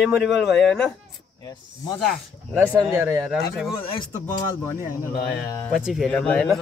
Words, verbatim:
memorable भयो हैन yes मजा ल सम्झेर यार राम्रो यस्तो बवाल भन्ने हैन पछि फेरौँला हैन